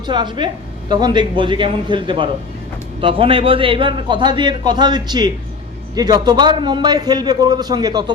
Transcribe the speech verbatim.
বছর আসবে তখন দেখবো যে কেমন খেলতে পারো, তখন এই বলছে এইবার কথা দিয়ে কথা দিচ্ছি যে যতবার মুম্বাই খেলবে কলকাতার সঙ্গে তত